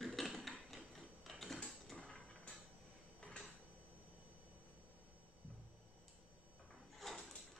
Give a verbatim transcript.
(no speech)